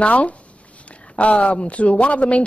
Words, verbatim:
Now, um, to one of the main